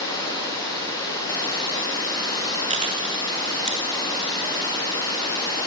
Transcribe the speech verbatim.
(no speech)